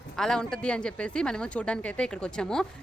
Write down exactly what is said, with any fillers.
అలా ఉంటుంది అని చెప్పేసి మనము చూడడానికి అయితే ఇక్కడికి వచ్చాము.